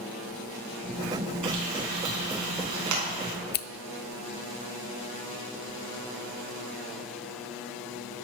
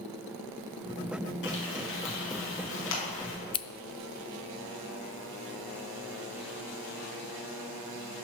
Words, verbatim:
(no speech)